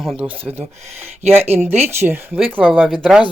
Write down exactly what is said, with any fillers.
досвіду. Я індичі виклала відразу